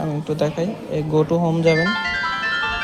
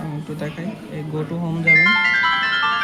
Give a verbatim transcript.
আমি একটু দেখাই। এই গো টু হোম যাবেন,